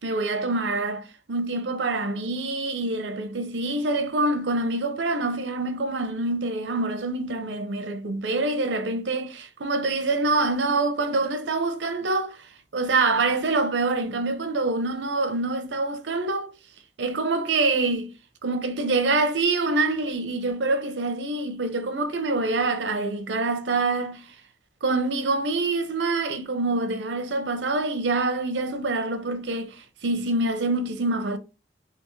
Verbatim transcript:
me voy a tomar un tiempo para mí y de repente sí salir con, con amigos, pero no fijarme como en un interés amoroso mientras me, me recupero y de repente, como tú dices, no, no, cuando uno está buscando, o sea, aparece lo peor, en cambio cuando uno no, no está buscando, es como que... Como que te llega así un ángel y, y yo espero que sea así, y pues yo como que me voy a, a dedicar a estar conmigo misma y como dejar eso al pasado y ya, y ya superarlo porque sí, sí me hace muchísima falta.